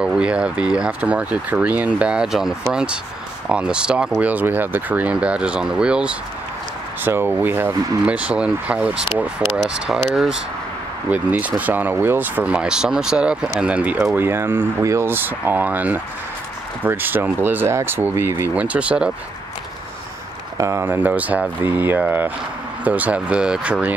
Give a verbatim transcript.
We have the aftermarket Korean badge on the front. On the stock wheels, we have the Korean badges on the wheels. So we have Michelin Pilot Sport four S tires with Nice Machano wheels for my summer setup, and then the O E M wheels on Bridgestone Blizzaks will be the winter setup. Um, and those have the uh, those have the Korean